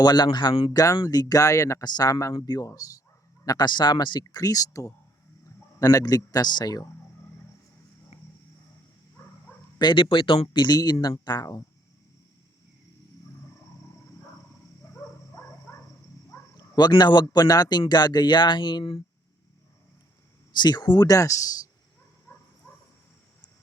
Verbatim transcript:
walang hanggang ligaya na kasama ang Diyos, na kasama si Kristo na nagligtas sa iyo. Pwede po itong piliin ng tao. Huwag na huwag po nating gagayahin si Judas